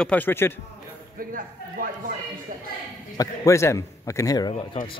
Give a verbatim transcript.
Post, Richard. Bring that right, right a few steps. I, where's Em? I can hear her, but I can't see.